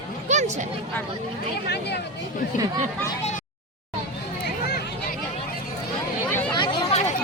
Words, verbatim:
કોણ છે?